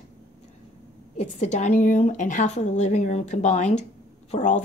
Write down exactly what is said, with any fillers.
It's the dining room and half of the living room combined for all